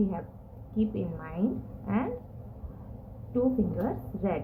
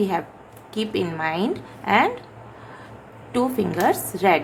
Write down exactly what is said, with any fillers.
we have keep in mind and two fingers ready.